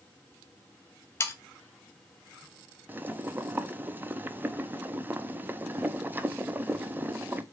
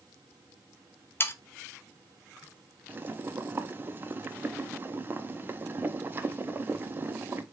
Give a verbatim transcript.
(no speech)